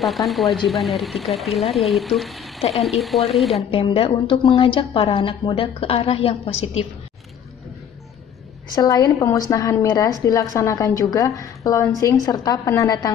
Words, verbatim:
merupakan kewajiban dari tiga pilar, yaitu T N I, Polri, dan Pemda untuk mengajak para anak muda ke arah yang positif. Selain pemusnahan miras, dilaksanakan juga launching serta penandatanganan